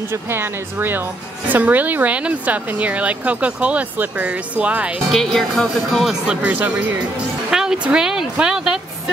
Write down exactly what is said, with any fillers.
Japan is real. Some really random stuff in here, like Coca-Cola slippers. Why? Get your Coca-Cola slippers over here. Oh, it's rent. Wow, that's so